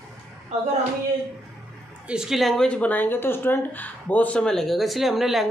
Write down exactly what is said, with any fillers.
अगर हम ये इसकी लैंग्वेज बनाएंगे तो स्टूडेंट बहुत समय लगेगा, इसलिए हमने लैंग्वेज